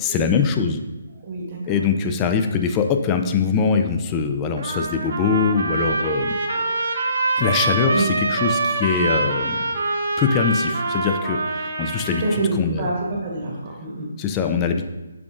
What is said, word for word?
c'est la même chose Oui, et d'accord. donc heu, ça arrive que des fois, hop, un petit mouvement et on se voilà, on se fasse des bobos ou alors, heu, la chaleur, c'est quelque chose qui est, heu, peu permissif. C'est-à-dire qu'on a tous Tout à fait, l'habitude il qu'on faut a pas faut pas faire d'erreur, quoi. Mmh mh. c'est ça, on a l'habit